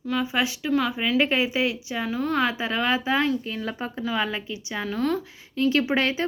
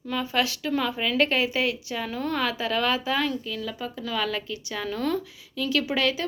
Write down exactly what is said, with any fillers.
మా ఫస్ట్ మా ఫ్రెండ్కి అయితే ఇచ్చాను, ఆ తర్వాత ఇంక ఇళ్ళ పక్కన వాళ్ళకి ఇచ్చాను. ఇంక ఇప్పుడైతే